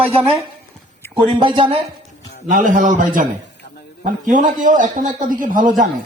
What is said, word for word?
ভাই জানে, করিম ভাই জানে, নাহলে হেলাল ভাই জানে, মানে কেউ না কেউ একটা না একটা দিকে ভালো জানে।